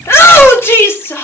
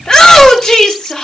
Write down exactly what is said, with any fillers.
Oh, jeez!